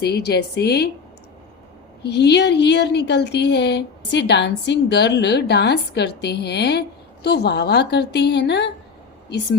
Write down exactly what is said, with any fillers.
से जैसे here here निकलती है। जैसे डांसिंग गर्ल डांस करते हैं तो वाह वाह करते हैं ना, इसमें